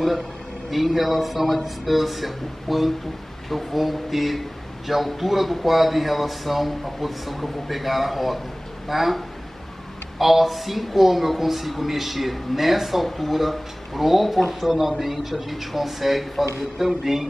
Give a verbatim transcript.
Em relação à distância, o quanto que eu vou ter de altura do quadro em relação à posição que eu vou pegar a roda, tá? Assim como eu consigo mexer nessa altura, proporcionalmente a gente consegue fazer também